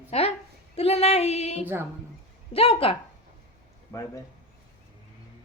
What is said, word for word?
हा तुला नाही जा म्हणा जाऊ का बाय बाय